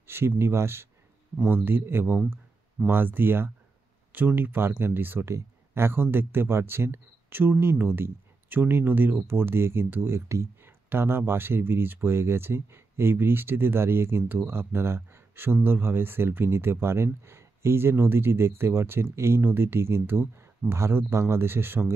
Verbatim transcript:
শিবনিবাস মন্দির এবং Majhdia Churni park and রিসোর্টে। এখন দেখতে পাচ্ছেন চূর্ণী নদী। চূর্ণী নদীর ওপর দিয়ে কিন্তু একটি টানা বাঁশের ব্রিজ বয়ে গেছে। এই ব্রিজটিতে দাঁড়িয়ে কিন্তু আপনারা সুন্দরভাবে সেলফি নিতে পারেন। এই যে নদীটি দেখতে পাচ্ছেন, এই নদীটি কিন্তু ভারত বাংলাদেশের সঙ্গে